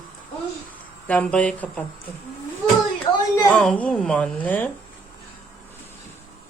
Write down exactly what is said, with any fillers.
Lambayı kapattım. Vur anne. Aa, vurma anne.